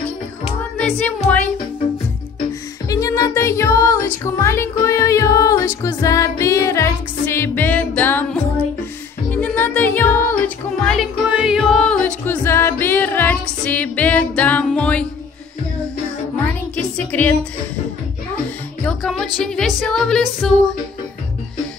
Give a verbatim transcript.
Холодно зимой, и не надо елочку, маленькую елочку забирать к себе домой. И не надо елочку, маленькую елочку забирать к себе домой. Маленький секрет: елкам очень весело в лесу.